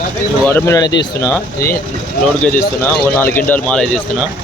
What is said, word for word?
Water melon అయితే ఇస్తున్నా, ఇది లోడ్కి అయితే ఇస్తున్నా, ఒక నాలుగు క్వింటాలు మాల అయితే ఇస్తున్నా.